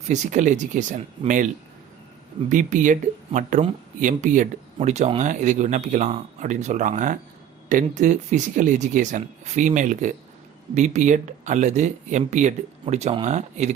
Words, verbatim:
Physical education மேல் BPEd மற்றும் MPEd முடித்தவங்க இதுக்கு விண்ணப்பிக்கலாம் அப்படின்னு சொல்கிறாங்க. டென்த்து ஃபிசிக்கல் எஜுகேஷன் ஃபீமேலுக்கு பிபிஎட் அல்லது எம்பிஎட் முடித்தவங்க இதுக்கு